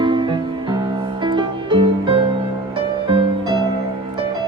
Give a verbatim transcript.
(no speech)